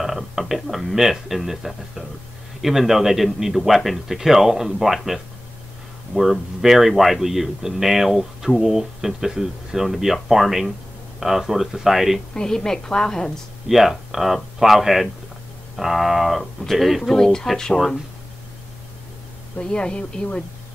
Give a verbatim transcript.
uh, a bit of a miss in this episode. Even though they didn't need the weapons to kill, the blacksmiths were very widely used. The nails, tools, since this is known to be a farming uh, sort of society. Yeah, he'd make plowheads. Yeah, uh, plowheads, uh, various really tools, pitchforks. But yeah, he he would